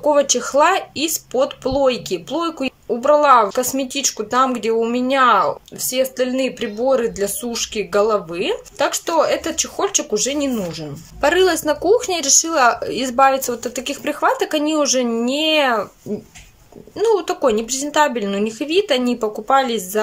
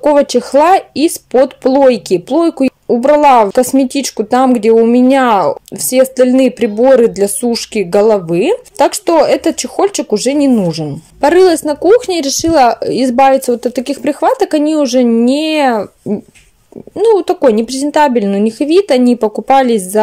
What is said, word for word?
такого чехла из-под плойки. Плойку убрала в косметичку там, где у меня все остальные приборы для сушки головы. Так что этот чехольчик уже не нужен. Порылась на кухне и решила избавиться вот от таких прихваток. Они уже не... Ну, такой непрезентабельный. У них вид, они покупались за